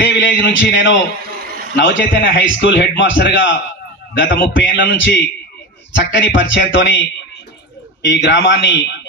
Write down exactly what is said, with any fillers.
ఒకటే విలేజ్ నుంచి నేను నవచైతన్య హై స్కూల్ హెడ్ మాస్టర్గా గత ముప్పై ఏళ్ల నుంచి చక్కని పరిచయంతో ఈ గ్రామాన్ని